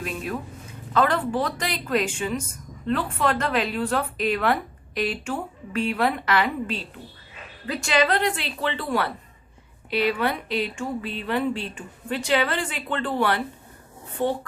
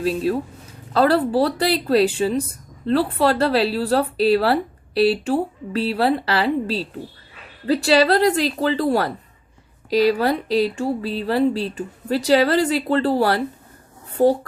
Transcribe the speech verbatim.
giving you. Out of both the equations, look for the values of a one, a two, b one and b two. Whichever is equal to one, a one, a two, b one, b two, whichever is equal to one, focus